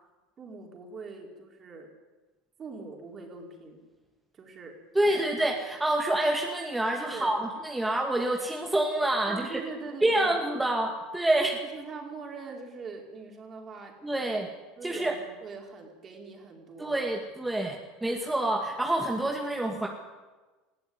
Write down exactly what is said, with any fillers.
父母不会就是父母不会更拼，就是对对对，哦，说哎呦生个女儿就好了，生个女儿我就轻松了，就啊，对对对是这对对，样子的，对就是他默认就是女生的话，对，就是资源会很给你很多。对对，没错。然后很多就是那种怀